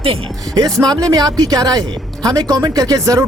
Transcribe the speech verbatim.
हैं। इस मामले में आपकी क्या राय है, हमें कमेंट करके जरूर